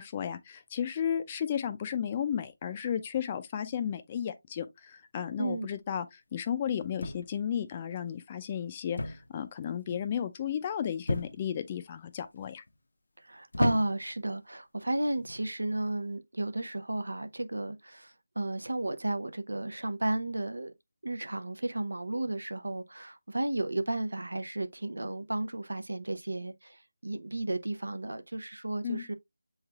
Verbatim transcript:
说呀，其实世界上不是没有美，而是缺少发现美的眼睛。啊，那我不嗯。知道你生活里有没有一些经历啊，让你发现一些呃，可能别人没有注意到的一些美丽的地方和角落呀？啊，是的，我发现其实呢，有的时候哈，这个，呃，像我在我这个上班的日常非常忙碌的时候，我发现有一个办法还是挺能帮助发现这些隐蔽的地方的，就是说就嗯。是